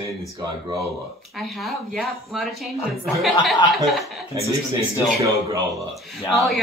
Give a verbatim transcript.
Seen this guy grow a lot. I have, yeah, a lot of changes. And you've seen this girl grow a lot. Yeah. Oh, yeah.